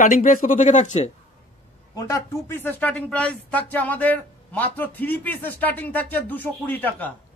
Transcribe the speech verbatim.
Starting price কত থেকে থাকছে? কোনটা টু পিস স্টার্টিং প্রাইস থাকছে আমাদের মাত্র থ্রি পিস স্টার্টিং থাকছে দুশো কুড়ি টাকা।